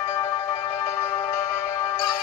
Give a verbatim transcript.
(no speech)